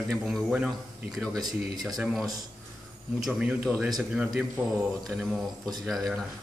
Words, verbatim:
El tiempo muy bueno y creo que si, si hacemos muchos minutos de ese primer tiempo tenemos posibilidad de ganar.